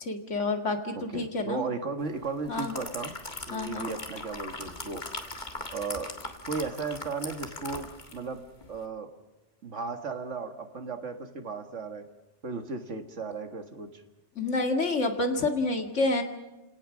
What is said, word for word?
ठीक है, और बाकी तू ओके, ठीक है तो ना? और एक और मुझे एक और मुझे हाँ चीज बता हाँ हाँ। कि अपना क्या बोलते हैं उसको, अ, कोई ऐसा इंसान है जिसको मतलब अ, बाहर से आ रहा है, अपन जहाँ पे रहते हैं उसके बाहर से आ रहा है, कोई दूसरी स्टेट से आ रहा है, कोई ऐसा कुछ? नहीं नहीं, अपन सब यहीं के हैं।